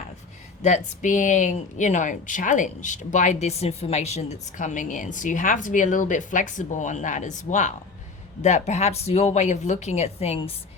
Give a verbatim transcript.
that's being, you know, challenged by this information that's coming in. So you have to be a little bit flexible on that as well. That perhaps your way of looking at things